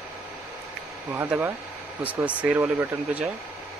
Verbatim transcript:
वहाँ दबाए, उसके बाद शेयर वाले बटन पे जाए,